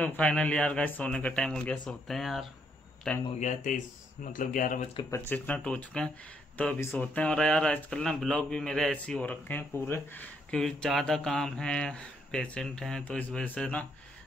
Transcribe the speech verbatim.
Final यार guys सोने का टाइम हो गया, सोते हैं यार। टाइम हो गया तेईस मतलब ग्यारह बज के पच्चीस मिनट हो चुके हैं, तो अभी सोते हैं। और यार आजकल ना ब्लॉग भी मेरे ऐसे ही हो रखे हैं पूरे, क्योंकि ज़्यादा काम है, पेशेंट हैं, तो इस वजह से ना